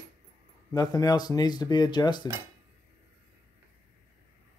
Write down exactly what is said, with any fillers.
Nothing else needs to be adjusted.